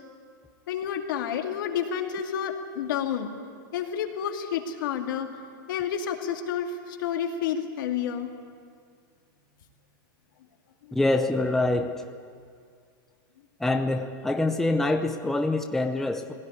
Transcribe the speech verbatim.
When you are tired, your defenses are down. Every post hits harder, every success sto- story feels heavier. Yes, you are right. And I can say night scrolling is dangerous